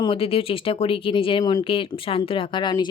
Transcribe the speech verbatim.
মধ্যে দিয়েও চেষ্টা করি কি নিজের মনকে শান্ত রাখার আর নিজের